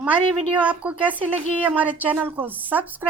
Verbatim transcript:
हमारी वीडियो आपको कैसी लगी, हमारे चैनल को सब्सक्राइब